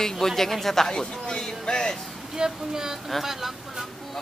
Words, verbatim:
Boncengin saya takut. Dia punya tempat lampu-lampu.